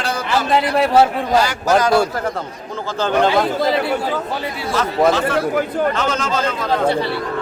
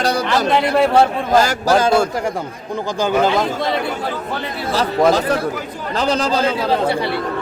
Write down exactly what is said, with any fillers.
আমদানি ভাই ভরপুর ভাই ভরপুর টাকা দাম কোনো কথা হবে না ভাই কোয়ালিটির কোয়ালিটির নাবা নাবা নাবা খালি